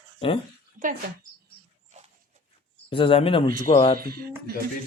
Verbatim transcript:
Eh? Pesa. Pesa za Amina mlichukua wapi?